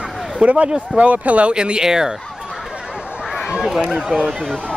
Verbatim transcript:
What if I just throw a pillow in the air? You could lend your pillow to the